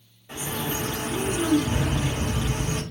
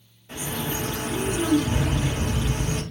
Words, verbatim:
(no speech)